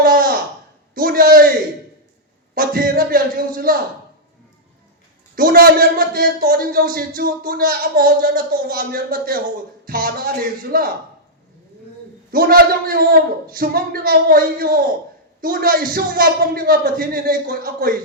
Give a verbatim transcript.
tu này bát thiên nó biển chiếu chứ là tu nào miền bắc tây tổ đình châu sĩ chu tu này ấp hồ cho nó tổ vào miền bắc tây hồ thà nó ăn hiểu chứ là tu nào trong cái hồ sumang đi vào hồ ý hồ tu này số vào bằng đi vào bát thiên này coi coi